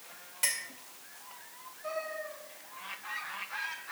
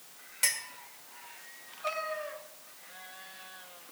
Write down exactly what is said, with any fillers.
(no speech)